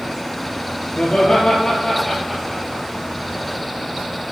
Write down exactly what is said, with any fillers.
(no speech)